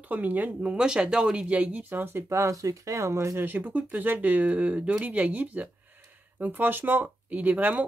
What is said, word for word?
trop mignonne. Donc moi j'adore Olivia Gibbs, hein, c'est pas un secret, hein. Moi j'ai beaucoup de puzzles de, d'Olivia Gibbs. Donc franchement, il est vraiment